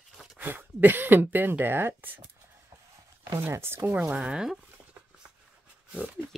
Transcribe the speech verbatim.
bend that on that score line. Oh,